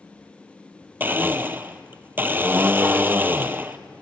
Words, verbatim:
(no speech)